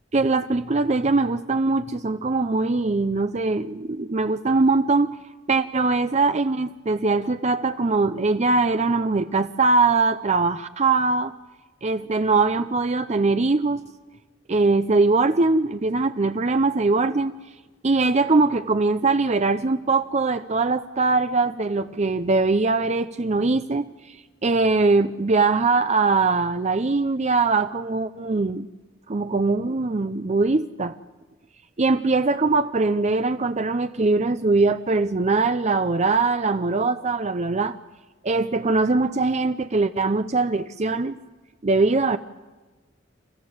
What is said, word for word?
que las películas de ella me gustan mucho, son como muy, no sé, me gustan un montón, pero esa en especial se trata como ella era una mujer casada, trabajada, este, no habían podido tener hijos, eh, se divorcian, empiezan a tener problemas, se divorcian. Y ella como que comienza a liberarse un poco de todas las cargas, de lo que debía haber hecho y no hice. Eh, viaja a la India, va con un, como con un budista y empieza como a aprender a encontrar un equilibrio en su vida personal, laboral, amorosa, bla, bla, bla. Este, conoce mucha gente que le da muchas lecciones de vida,